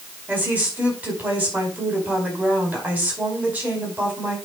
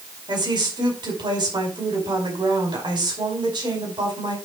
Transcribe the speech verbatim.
As he stooped to place my food upon the ground, I swung the chain above my